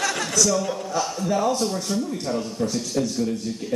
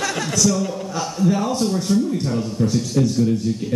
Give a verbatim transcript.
So uh, that also works for movie titles, of course. It's as good as you get.